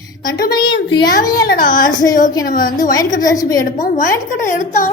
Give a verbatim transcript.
Control பண்ணி ரியாவே இல்லைடா. சரி ஓகே, நம்ம வந்து ஒயிட் கலர் ரெசிபி எடுப்போம். ஒயிட் கலர் எடுத்தாலும்